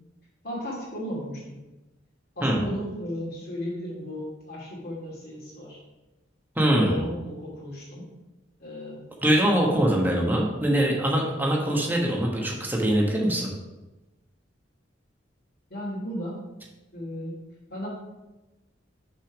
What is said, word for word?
Fantastic onu okumuştum. Aslında Hı. onu e, söyleyebilirim. Bu Açlık Oyunları serisi var. Onu Hmm. ok- okumuştum. E, Duydum ama okumadım ben onu. Ne, ne- ana, ana konusu nedir onun? Böyle çok kısa değinebilir misin? Yani burada e, ben